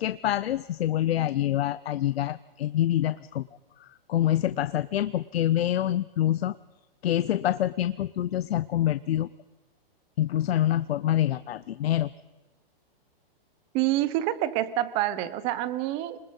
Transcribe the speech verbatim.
qué padre si se vuelve a llevar a llegar en mi vida, pues como, como ese pasatiempo, que veo incluso que ese pasatiempo tuyo se ha convertido incluso en una forma de ganar dinero. Sí, fíjate que está padre. O sea, a mí